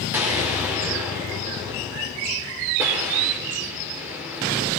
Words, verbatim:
(no speech)